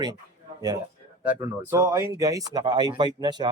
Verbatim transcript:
Screen. Yan. That one also. So, ayun guys, naka i five na siya.